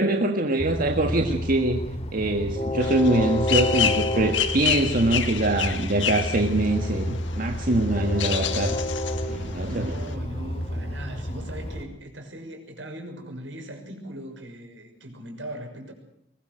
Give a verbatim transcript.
Mejor te me lo digas, ¿sabes por qué? Porque eh, yo soy muy ansioso y yo pienso, ¿no? Que ya de acá a seis meses, máximo un año ya va a estar la otra. No, no, para nada. Si vos sabés que esta serie, estaba viendo que cuando leí ese artículo que, que comentaba respecto